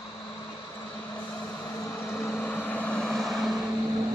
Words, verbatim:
(no speech)